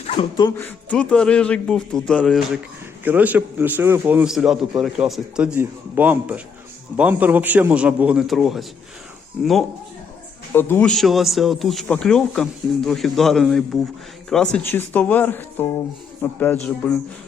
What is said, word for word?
Тут рижик був, тут рижик. Коротше, вирішили повністю ляту перекрасити. Тоді бампер. Бампер взагалі можна було не трогати. Ну, одлущилася тут шпакльовка, він трохи вдарений був. Красить чисто верх, то, опять же, блин,